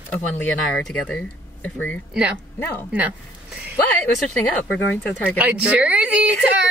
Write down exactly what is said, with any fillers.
of when Leah and I are together. If we no. No. No. But we're switching up. We're going to Target. A Jersey, Jersey